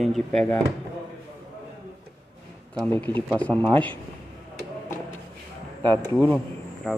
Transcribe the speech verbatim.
De pegar câmbio aqui de passar marcha, tá duro.